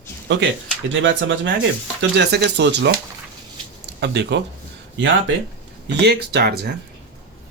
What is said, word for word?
Okay, इतनी बात समझ में आ गई। तो जैसे कि सोच लो, अब देखो यहाँ पे ये एक चार्ज है,